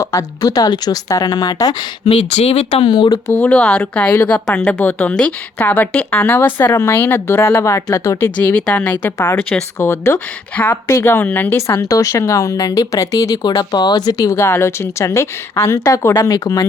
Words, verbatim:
అద్భుతాలు చూస్తారనమాట. మీ జీవితం మూడు పువ్వులు ఆరు కాయలుగా పండబోతుంది. కాబట్టి అనవసరమైన దురలవాట్లతోటి జీవితాన్ని అయితే పాడు చేసుకోవద్దు. హ్యాపీగా ఉండండి, సంతోషంగా ఉండండి, ప్రతిదీ కూడా పాజిటివ్గా ఆలోచించండి. అంతా కూడా మీకు మంచి